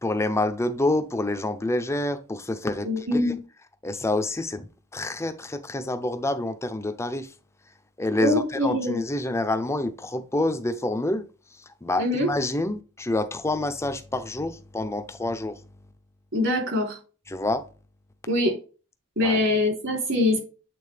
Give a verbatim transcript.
pour les mal de dos, pour les jambes légères, pour se faire épiler. Mhm. Et ça aussi, c'est très, très, très abordable en termes de tarifs. Et les Ok. hôtels en Tunisie, généralement, ils proposent des formules. Bah, Mhm. imagine, tu as trois massages par jour pendant trois jours. D'accord. Tu vois? Oui. Ouais. Mais ça, c'est